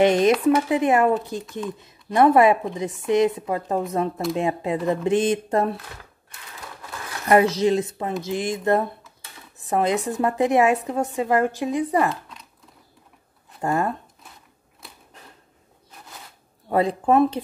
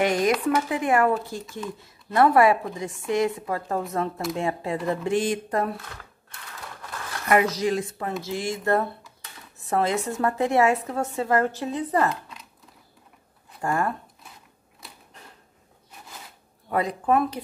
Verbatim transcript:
É esse material aqui que não vai apodrecer. Você pode estar usando também a pedra brita, argila expandida. São esses materiais que você vai utilizar, tá? Olha como que